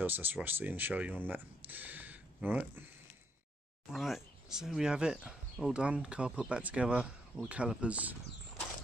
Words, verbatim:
That's rusty and show you on that. Alright. Right, so we have it all done, car put back together, all the calipers